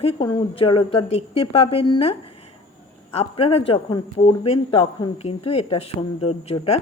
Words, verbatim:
কোনো উজ্জ্বলতা দেখতে পাবেন না। আপনারা যখন পরবেন তখন কিন্তু এটা সৌন্দর্যটা